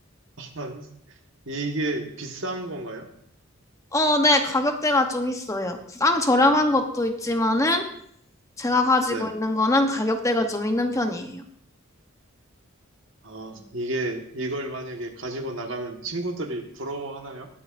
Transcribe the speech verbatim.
아, 이게 비싼 건가요? 어, 네, 가격대가 좀 있어요. 쌍 저렴한 것도 있지만은 제가 가지고 네. 있는 거는 가격대가 좀 있는 편이에요. 아, 이게 이걸 만약에 가지고 나가면 친구들이 부러워하나요?